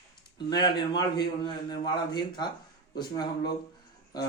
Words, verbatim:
नया निर्माण भी निर्माणाधीन था, उसमें हम लोग